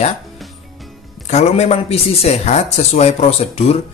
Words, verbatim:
ya. Kalau memang P C sehat sesuai prosedur,